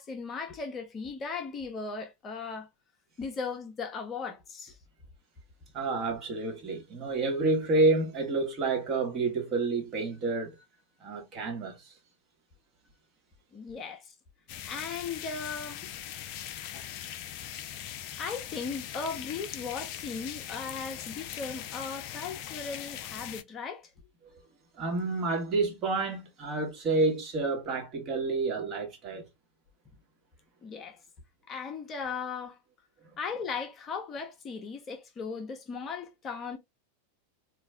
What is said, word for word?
cinematography that deserve, uh, deserves the awards. Ah, absolutely. You know, every frame it looks like a beautifully painted uh, canvas. Yes. And uh, I think uh, binge watching has become a cultural habit, right? Um, at this point, I would say it's uh, practically a lifestyle. Yes. And uh, I like how web series explore the small town